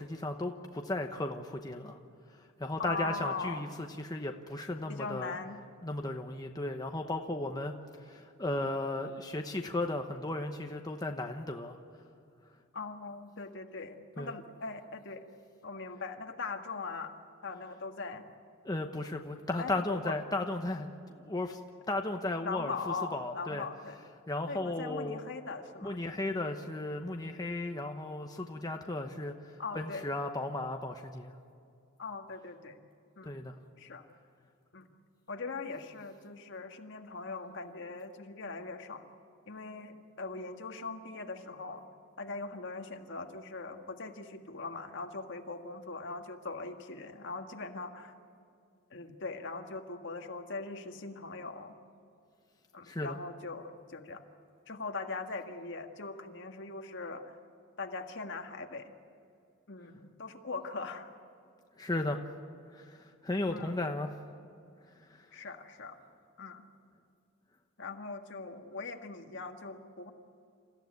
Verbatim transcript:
实际上都不在科隆附近了。然后大家想聚一次，其实也不是那么的那么的容易。对，然后包括我们，呃，学汽车的很多人其实都在南德。哦，对对对，那个，哎哎，对，我明白，那个大众啊，还有那个都在。呃，不是不大大众在大众在沃大众在沃尔夫斯堡，对。然后慕尼黑的是慕尼黑的是慕尼黑，然后斯图加特是奔驰啊、宝马、保时捷。哦，对对对，嗯、对的，是，嗯，我这边也是，就是身边朋友感觉就是越来越少，因为呃，我研究生毕业的时候，大家有很多人选择就是不再继续读了嘛，然后就回国工作，然后就走了一批人，然后基本上，嗯，对，然后就读博的时候再认识新朋友。嗯、然后就就这样，之后大家再毕业，就肯定是又是大家天南海北，嗯，都是过客。是的，很有同感啊。是啊是啊，嗯。然后就我也跟你一样，就不